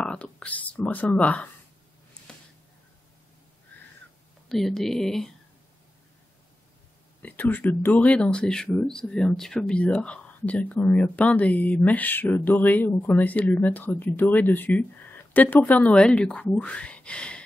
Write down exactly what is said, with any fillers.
Paradox. Moi ça me va. Il y a des... des touches de doré dans ses cheveux, ça fait un petit peu bizarre. On dirait qu'on lui a peint des mèches dorées, donc on a essayé de lui mettre du doré dessus. Peut-être pour faire Noël du coup.